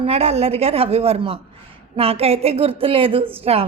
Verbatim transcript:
అన్నాడు అల్లరిగా రవివర్మ. నాకైతే గుర్తులేదు శ్రావణి.